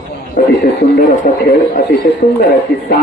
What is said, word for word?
अतिशय सुंदर असा खेळ, अतिशय सुंदर अशी